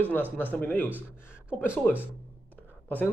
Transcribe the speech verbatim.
nas, nas thumbnails são pessoas fazendo